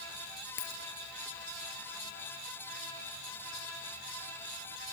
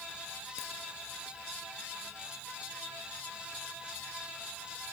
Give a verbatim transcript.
(no speech)